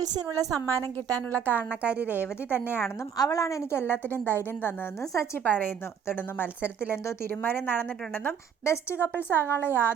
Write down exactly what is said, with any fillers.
ിനുള്ള സമ്മാനം കിട്ടാനുള്ള കാരണക്കാരി രേവതി തന്നെയാണെന്നും അവളാണ് എനിക്ക് എല്ലാത്തിനും ധൈര്യം തന്നതെന്നും സച്ചി പറയുന്നു. തുടർന്ന് മത്സരത്തിൽ എന്തോ തിരുമാറി നടന്നിട്ടുണ്ടെന്നും ബെസ്റ്റ് കപ്പിൾസ് ആകാനുള്ള